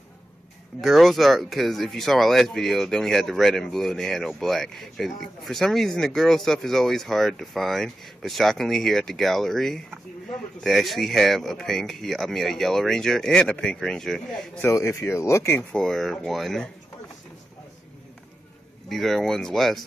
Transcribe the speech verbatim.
Girls are, because if you saw my last video, they only had the red and blue and they had no black. For some reason, the girl stuff is always hard to find, but shockingly here at the gallery, they actually have a pink, I mean a yellow Ranger and a pink Ranger. So if you're looking for one, these are the ones left.